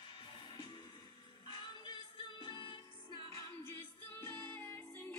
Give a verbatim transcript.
I'm just a mess, now I'm just a mess, and